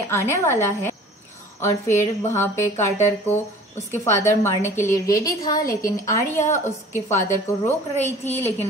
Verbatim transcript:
आने वाला है। और फिर वहां पे कार्टर को उसके फादर मारने के लिए रेडी था, लेकिन आर्या उसके फादर को रोक रही थी, लेकिन